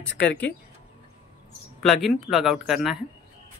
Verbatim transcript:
करके plugin plug out करना है।